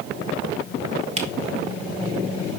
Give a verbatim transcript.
(no speech)